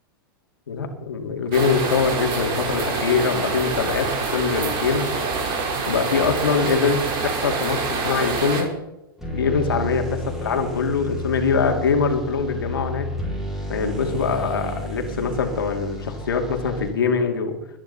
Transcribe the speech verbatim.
لأ، الجيمنج اتطور جدًا الفترة الأخيرة، وبقى في مسابقات في كل الجيمز، وبقى في أصلًا events بتحصل في مصر اسمها انسوميا، دي events عالمية بتحصل في العالم كله، انسوميا دي بقى الجيمرز كلهم بيتجمعوا هناك، فيلبسوا بقى لبس مثلًا بتوع الشخصيات مثلًا في الجيمنج و